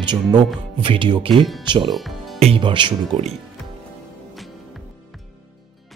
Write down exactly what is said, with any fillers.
জন্য ভিডিওকে চলো এইবার শুরু করি।